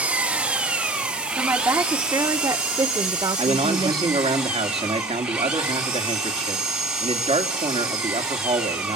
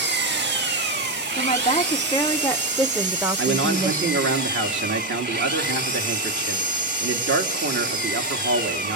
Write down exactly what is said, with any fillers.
So my back has fairly got stiffened about I went on hunting around the house, and I found the other half of the handkerchief in a dark corner of the upper hallway.